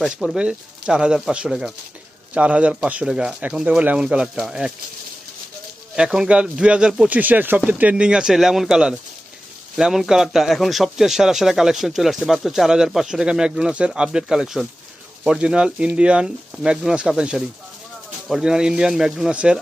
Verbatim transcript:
Price পড়বে চার হাজার পাঁচশো টাকা, চার হাজার পাঁচশো টাকা। এখন দেখবো লেমন কালারটা, এক এখনকার দুই হাজার পঁচিশের সবচেয়ে ট্রেন্ডিং আছে লেমন কালার, লেমন কালারটা এখন সবচেয়ে সেরা সেরা কালেকশন চলে আসছে মাত্র চার হাজার পাঁচশো টাকা। ম্যাকডোনাল্ডসের update collection, original Indian McDonald's কাতান শাড়ি, অরিজিনাল ইন্ডিয়ান ম্যাকডোনাল্ডসের